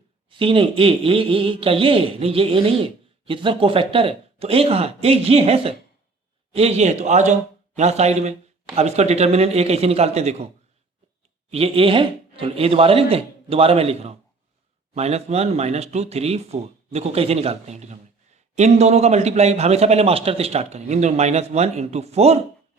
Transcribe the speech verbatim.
सी नहीं, ए ए ए क्या ये नहीं, ये ए नहीं है, ये तो सर कोफैक्टर है। तो ए कहाँ है? ए ये है सर, ए ये है। तो आ जाओ यहाँ साइड में। अब इसका डिटर्मिनेंट ए कैसे निकालते हैं देखो, ये ए है, चलो ए दोबारा लिख दें, दोबारा मैं लिख रहा हूँ minus one minus two three four. देखो कैसे निकालते हैं डिटर्मिनेंट। इन दोनों का मल्टीप्लाई हमेशा पहले मास्टर से स्टार्ट करेंगे। इन दोनों माइनस वन इंटू फोर